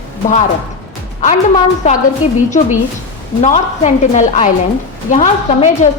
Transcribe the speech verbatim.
भारत अंडमान सागर के बीचों बीच north sentinel island, यहाँ समय जैसे